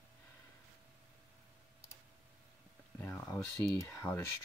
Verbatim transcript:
Now I'll see how to